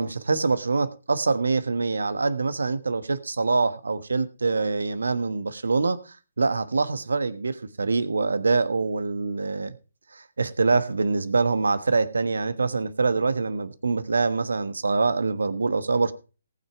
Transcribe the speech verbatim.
مش هتحس برشلونة تتأثر مية في المية على قد مثلا انت لو شلت صلاح او شلت آه، يامال من برشلونة. لا، هتلاحظ فرق كبير في الفريق وأدائه والاختلاف بالنسبة لهم مع الفرق التانية. يعني انت مثلا الفرق دلوقتي لما بتكون بتلاعب مثلا سواء ليفربول او سواء